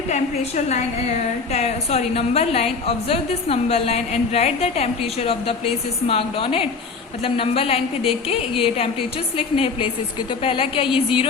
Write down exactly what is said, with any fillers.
temperature line uh, sorry number line, observe this number line and write the temperature of the places marked on it. मतलब number line पे देख के ये temperatures लिखने हैं places के. तो पहला क्या, ये जीरो